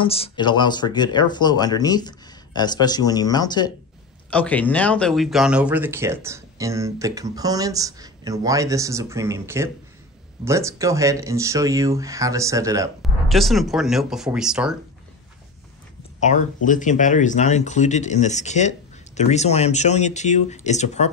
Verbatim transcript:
It allows for good airflow underneath, especially when you mount it. Okay, now that we've gone over the kit and the components and why this is a premium kit, let's go ahead and show you how to set it up. Just an important note before we start, our lithium battery is not included in this kit. The reason why I'm showing it to you is to properly